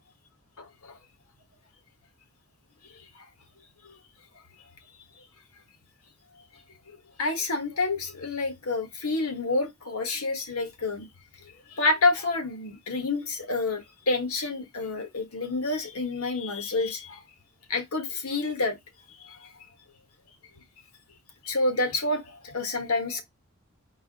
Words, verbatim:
I sometimes like uh, feel more cautious, like uh, part of our dreams uh, tension. Uh, it lingers in my muscles. I could feel that. So that's what uh, sometimes.